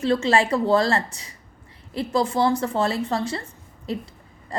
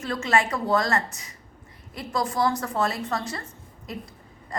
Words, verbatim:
look like a walnut. It performs the following functions. It